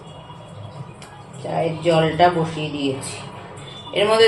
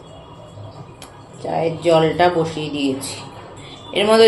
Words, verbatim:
চায়ের জলটা বসিয়ে দিয়েছি। এর মধ্যে